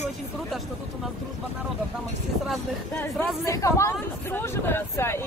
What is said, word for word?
Очень круто, что тут у нас дружба народов, да, мы все с разных, да, с разных команд друживаются.